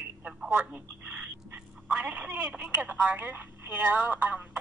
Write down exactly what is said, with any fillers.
important. Honestly, I think as artists, you know, um,